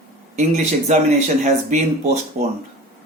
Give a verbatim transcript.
English examination has been postponed.